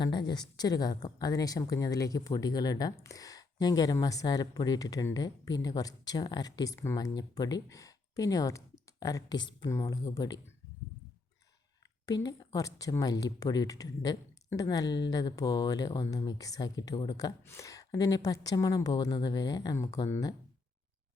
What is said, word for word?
കറക്കണ്ട, just ഒരു കറക്കം. അതിനുശേഷം നമുക്ക് അതിലേക്ക് പൊടികളിടാം. ഞാൻ ഗരം മസാലപ്പൊടി ഇട്ടിട്ടുണ്ട്, പിന്നെ കുറച്ച് അര ടീസ്പൂൺ മഞ്ഞൾപ്പൊടി, പിന്നെ അര ടീസ്പൂൺ മുളക് പൊടി, പിന്നെ കുറച്ച് മല്ലിപ്പൊടി ഇട്ടിട്ടുണ്ട്. എന്നിട്ട് നല്ലതുപോലെ ഒന്ന് മിക്സാക്കിയിട്ട് കൊടുക്കുക. അതിന് പച്ചമണം പോകുന്നത് വരെ നമുക്കൊന്ന്